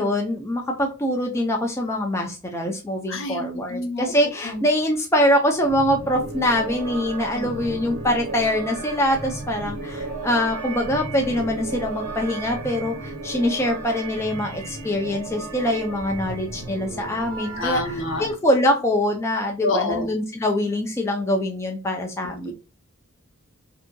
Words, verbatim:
'Yun, makapagturo din ako sa mga masterals moving Ay, forward. oo. Kasi Oo. nai-inspire ako sa mga prof namin, eh, na alam mo 'yun, yung pa-retire na sila ta's parang, ah, kumbaga puwede naman na silang magpahinga pero shine-share pa rin nila yung mga experiences nila, yung mga knowledge nila sa amin. Kaya Tama. thankful ako na 'di ba, Oo. nandun sila, willing silang gawin 'yun para sa'min.